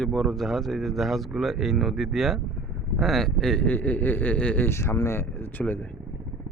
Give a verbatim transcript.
বড় জাহাজ, এই যে জাহাজগুলো এই নদী দিয়া হ্যাঁ এই সামনে চলে যায়।